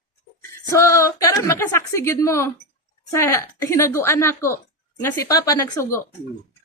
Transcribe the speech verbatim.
So, karon makasaksi gid mo sa hinaguan nako nga si Papa nagsugo.